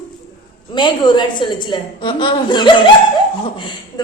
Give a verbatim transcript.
mag ஒரு வாட்டி சொல்லுச்சுல